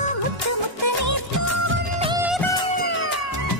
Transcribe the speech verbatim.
(no speech)